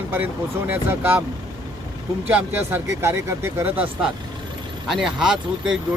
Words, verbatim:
पर्यंत पोहोचवण्याचं काम तुमच्या आमच्यासारखे कार्यकर्ते करत असतात आणि हाच उद्देश